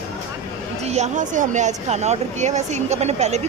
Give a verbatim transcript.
जी यहाँ से हमने आज खाना ऑर्डर किया। वैसे इनका मैंने पहले भी